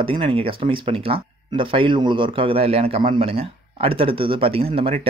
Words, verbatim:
பார்த்தீங்கன்னா நீங்கள் கஸ்டமைஸ் பண்ணிக்கலாம். இந்த ஃபைல் உங்களுக்கு ஒர்க் ஆகுதா இல்லையான்னு கமெண்ட் பண்ணுங்கள். அடுத்தடுத்தது பார்த்தீங்கன்னா இந்த மாதிரி